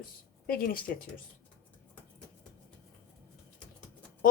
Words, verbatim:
ve genişletiyoruz.